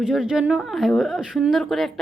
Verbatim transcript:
পুজোর জন্য সুন্দর করে একটা